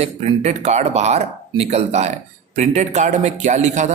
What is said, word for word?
एक printed card बाहर निकलता है। प्रिंटेड कार्ड में क्या लिखा था